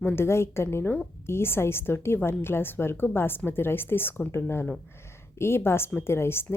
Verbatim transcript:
ముందుగా ఇక్కడ నేను ఈ సైజ్ తోటి వన్ గ్లాస్ వరకు బాస్మతి రైస్ తీసుకుంటున్నాను. ఈ బాస్మతి రైస్ని